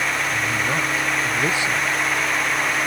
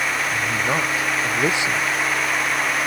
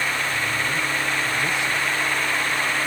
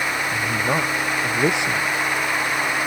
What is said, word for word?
No, es Luxor.